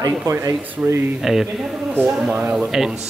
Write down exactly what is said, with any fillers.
eight point eight three quarter mile at once.